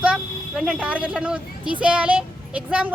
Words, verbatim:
ప్రభుత్వం వెంటనే టార్గెట్లను తీసేయాలి. ఎగ్జామ్